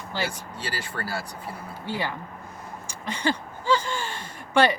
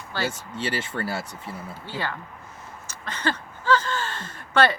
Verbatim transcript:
Like, that's Yiddish for nuts, if you don't know. Yeah. But